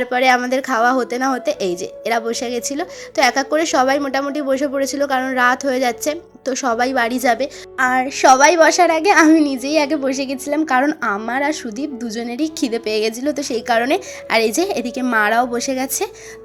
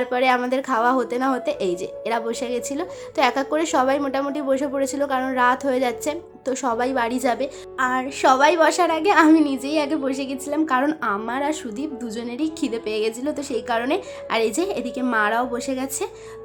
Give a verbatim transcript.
তারপরে আমাদের খাওয়া হতে না হতে এই যে এরা বসে গেছিলো। তো এক এক করে সবাই মোটামুটি বসে পড়েছিল, কারণ রাত হয়ে যাচ্ছে, তো সবাই বাড়ি যাবে। আর সবাই বসার আগে আমি নিজেই আগে বসে গেছিলাম, কারণ আমার আর সুদীপ দুজনেরই খিদে পেয়ে গেছিলো, তো সেই কারণে। আর এই যে এদিকে মারাও বসে গেছে।